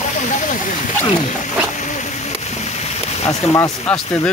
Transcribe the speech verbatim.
আজকে মাছ আসতে